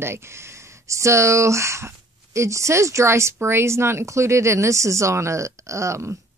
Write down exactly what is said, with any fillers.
So it says dry spray is not included, and this is on a um,